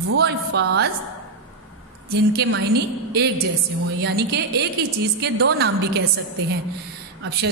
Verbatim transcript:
वो अल्फाज जिनके मायने एक जैसे हों, यानी कि एक ही चीज के दो नाम भी कह सकते हैं। अब